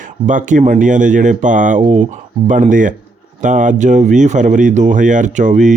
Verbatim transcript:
ਬਾਕੀ ਮੰਡੀਆਂ ਦੇ ਜਿਹੜੇ ਭਾਅ ਉਹ ਬਣਦੇ ਆ। ਤਾਂ ਅੱਜ ਵੀਹ ਫਰਵਰੀ ਦੋ ਹਜ਼ਾਰ ਚੌਵੀ